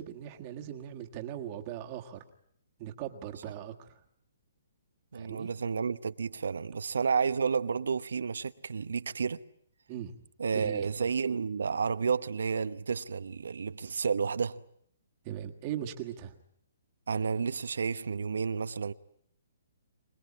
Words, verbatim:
ان احنا لازم نعمل تنوع بقى اخر، نكبر بقى اكتر. إنه فاهمني؟ لازم نعمل تجديد فعلا. بس انا عايز اقول لك برضو في مشاكل ليه كتيرة. امم ايه آه هي؟ زي العربيات اللي هي التسلا اللي بتتساق لوحدها. تمام، ايه مشكلتها؟ انا لسه شايف من يومين مثلا